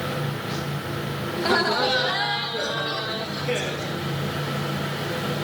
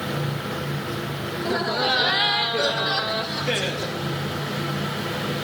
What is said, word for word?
(no speech)